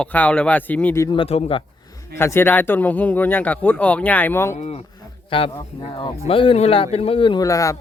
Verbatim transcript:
อกข่าวเลยว่าสิมีดินมาถมกะขันเสียดายต้นมะฮุ่งต้นยังกะคุดออกง่ายมองครับมื้ออื่นพุ่นล่ะเป็นมื้ออื่นพุ่นล่ะครับ